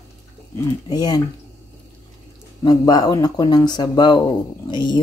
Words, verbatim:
Ayan. Magbaon ako ng sabaw. Ayun.